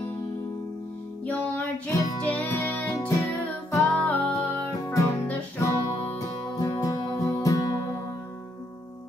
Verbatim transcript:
You're drifting too far from the shore.